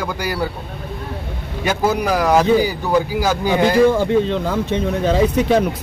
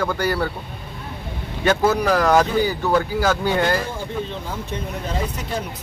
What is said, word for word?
बताइए मेरे को, या कौन आदमी जो वर्किंग आदमी है? जो अभी जो नाम चेंज होने जा रहा है इससे क्या नुकसान